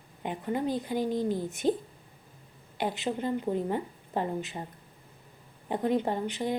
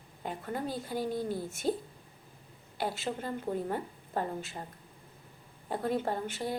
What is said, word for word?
এখন আমি এখানে নিয়ে নিয়েছি একশো গ্রাম পরিমাণ পালং শাক। এখন এই পালং শাকের